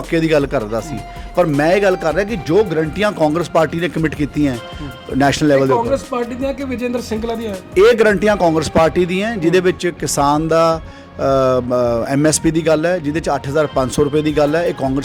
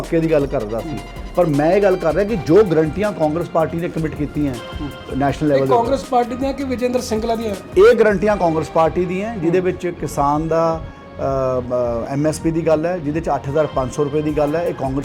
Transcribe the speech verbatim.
ਮੌਕੇ ਦੀ ਗੱਲ ਕਰਦਾ ਸੀ, ਪਰ ਮੈਂ ਇਹ ਗੱਲ ਕਰ ਰਿਹਾ ਕਿ ਜੋ ਗਰੰਟੀਆਂ ਕਾਂਗਰਸ ਪਾਰਟੀ ਨੇ ਕਮਿਟ ਕੀਤੀਆਂ ਨੈਸ਼ਨਲ ਲੈਵਲ ਦੇ ਕਾਂਗਰਸ ਪਾਰਟੀ ਦੀਆਂ ਕਿ ਵਿਜੇਂਦਰ ਸਿੰਗਲਾ ਦੀਆਂ, ਇਹ ਗਰੰਟੀਆਂ ਕਾਂਗਰਸ ਪਾਰਟੀ ਦੀਆਂ ਜਿਹਦੇ ਵਿੱਚ ਕਿਸਾਨ ਦਾ ਐਮ ਐਸ ਪੀ ਦੀ ਗੱਲ ਹੈ, ਜਿਹਦੇ 'ਚ ਅੱਠ ਹਜ਼ਾਰ ਪੰਜ ਸੌ ਰੁਪਏ ਦੀ ਗੱਲ ਹੈ, ਇਹ ਕਾਂਗਰਸ